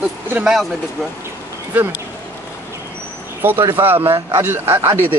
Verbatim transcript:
Look, look at the miles on that bitch, bro. You feel me? four thirty-five, man. I just, I, I did that.